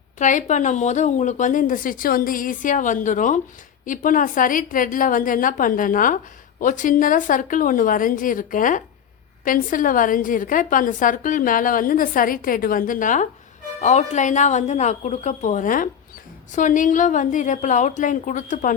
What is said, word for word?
Try பண்ணும் போது உங்களுக்கு வந்து இந்த ஸ்டிச்சு வந்து ஈஸியாக வந்துடும். இப்போ நான் சரி த்ரெட்டில் வந்து என்ன பண்ணுறேன்னா ஒரு சின்னதாக சர்க்கிள் ஒன்று வரைஞ்சிருக்கேன், பென்சிலில் வரைஞ்சிருக்கேன். இப்போ அந்த சர்க்கிள் மேலே வந்து இந்த சரி த்ரெட் வந்து நான் அவுட்லைனாக வந்து நான் கொடுக்க போகிறேன். ஸோ நீங்களும் வந்து இதே போல் அவுட்லைன் கொடுத்து பண்ண